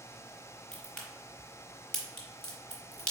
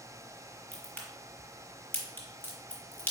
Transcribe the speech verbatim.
(no speech)